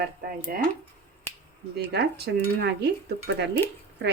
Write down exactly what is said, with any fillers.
ಬರ್ತಾ ಇದೆ. ಇದೀಗ ಚೆನ್ನಾಗಿ ತುಪ್ಪದಲ್ಲಿ ಫ್ರೈ